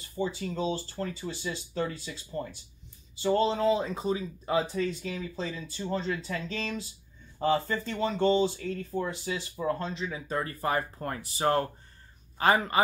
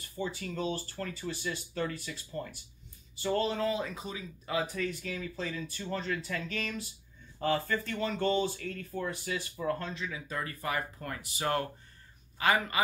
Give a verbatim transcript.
fourteen goals, twenty-two assists, thirty-six points. So all in all, including uh, today's game, he played in two hundred ten games, uh, fifty-one goals, eighty-four assists for one hundred thirty-five points. So I'm, I'm